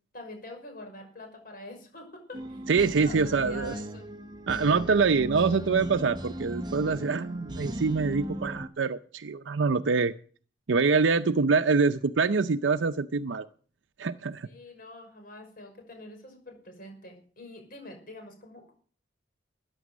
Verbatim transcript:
también tengo que guardar plata para eso. Sí, sí, sí, o sea, es, anótalo ahí, no se te va a pasar, porque después vas a decir, ah, ahí sí me dedico para, pero sí, no lo anoté. Y va a llegar el día de tu cumpleaños, de su cumpleaños y te vas a sentir mal. Sí, no, jamás, tengo que tener eso súper presente. Y dime, digamos, ¿cómo?